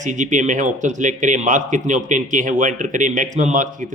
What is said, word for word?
CGPA में है option select करिए, मार्क्स कितने ऑब्टेन किए हैं वो एंटर करिए, मैक्सिमम मार्क्स